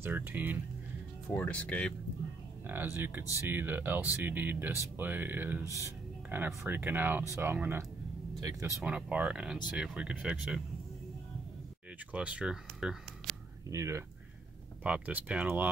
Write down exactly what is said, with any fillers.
thirteen Ford Escape. As you can see, the L C D display is kind of freaking out, so I'm gonna take this one apart and see if we could fix it. Gauge cluster, you need to pop this panel off.